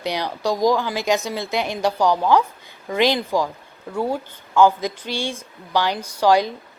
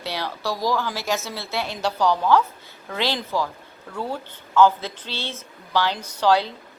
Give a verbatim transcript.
हैं, तो वो हमें कैसे मिलते हैं? In the form of rainfall. Roots of the trees bind soil